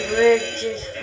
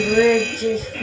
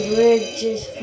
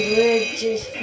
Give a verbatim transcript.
bridges